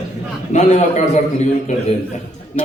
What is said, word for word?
ನಾನು ಯಾವಾಗ ಕಾಡ್ಸಾಡ್ತೀನಿ ಇವ್ರು ಕರೆದೆ ಅಂತ.